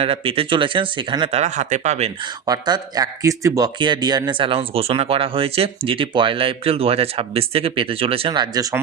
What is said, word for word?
পেতে চলেছেন সেখানে তারা হাতে পাবেন। অর্থাৎ এক কিস্তি বকেয়া ডিয়ারনেস অ্যালাউন্স ঘোষণা করা হয়েছে, যেটি পয়লা এপ্রিল দু হাজার ছাব্বিশ থেকে পেতে চলেছেন রাজ্যের